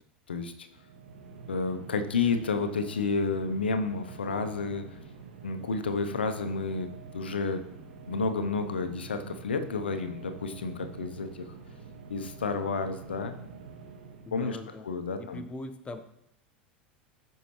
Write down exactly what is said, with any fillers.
То есть, э, какие-то вот эти мем-фразы, м, культовые фразы мы уже много-много десятков лет говорим, допустим, как из этих, из Star Wars, да? Помнишь Да, да. такую, да, И там? приходит там